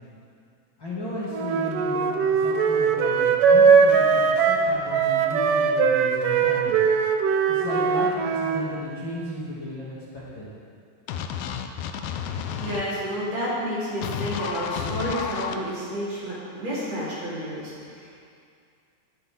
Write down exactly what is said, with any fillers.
I know it's It's like life accidentally trains you for the unexpected. Yes, you know, that makes me think about storytelling mismatch, mismatched careers.